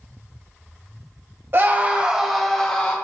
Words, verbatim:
Ah!